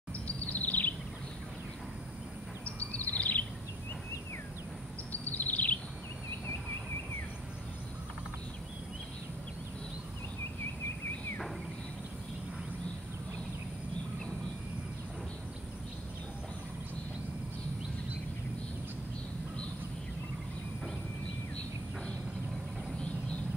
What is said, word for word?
(no speech)